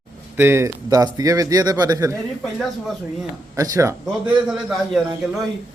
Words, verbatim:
ਤੇ ਦੱਸ ਦਈਏ ਵੀਰ ਜੀ ਇਹਦੇ ਬਾਰੇ ਫਿਰ। ਮੇਰੀ ਪਹਿਲਾ ਸੂਆ ਸੂਈ ਆ। ਅੱਛਾ। ਦੁੱਧ ਦੇ ਥੱਲੇ ਦਸ ਗਿਆਰਾਂ ਕਿਲੋ ਸੀ।